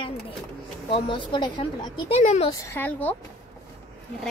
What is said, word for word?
grande. Como por ejemplo, aquí tenemos algo